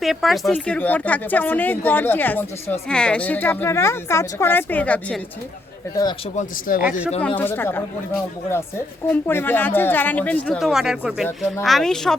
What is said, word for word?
Paper সিল্কের উপর থাকছে, অনেক গর্জিয়াস। হ্যাঁ, সেটা আপনারা কাজ করায় পেয়ে যাচ্ছেন। এটা একশো পঞ্চাশ টাকা গজ, কারণ আমাদের কাপড়ের পরিমাণ অল্প করে আছে, কম পরিমাণে আছে, যারা নেবেন দ্রুত অর্ডার করবেন। আমি সব